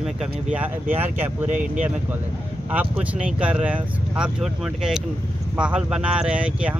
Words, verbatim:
में कमी, बिहार बिहार क्या पूरे इंडिया में कॉलेज। आप कुछ नहीं कर रहे हैं, आप झूठ मूठ का एक माहौल बना रहे हैं कि हम